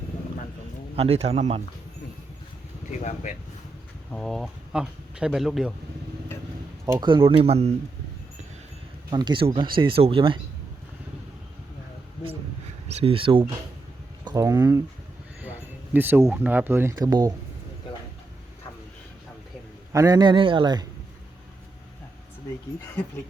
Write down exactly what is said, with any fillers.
น้ำมันตรงนู้นอันนี้ถังน้ำมันที่วางเบ็ดอ๋ออ้าวใช้เบ็ดลูกเดียวอ๋อเครื่องรถนี่มันมันกี่สูบนะสี่สูบใช่ไหมสี่สูบของมิซูนะครับตัวนี้เทอร์โบกำลังทำทำเทมอันนี้เนี่ยนี่อะไรสเตกี้พลิก